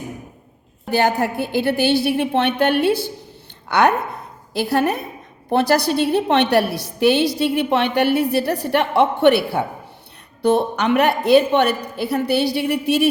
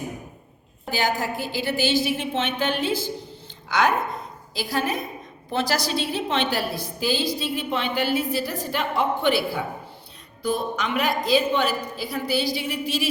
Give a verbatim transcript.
দেয়া থাকে, এটা তেইশ ডিগ্রি পঁয়তাল্লিশ আর এখানে পঁচাশি ডিগ্রি পঁয়তাল্লিশ। তেইশ ডিগ্রি পঁয়তাল্লিশ যেটা সেটা অক্ষরেখা। তো আমরা এরপরে এখানে তেইশ ডিগ্রি তিরিশ